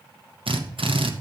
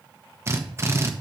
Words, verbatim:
(no speech)